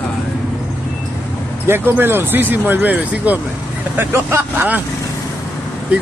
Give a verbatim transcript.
Ya come loncísimo el bebé, sí come. ¿Ah?